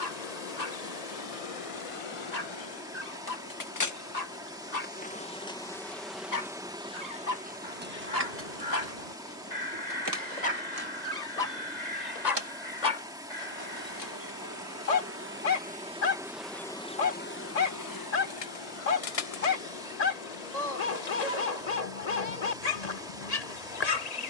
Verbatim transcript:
(no speech)